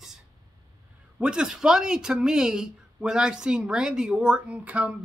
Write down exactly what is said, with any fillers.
Which is funny to me when I've seen Randy Orton come